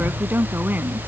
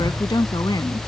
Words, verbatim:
If we don't go in,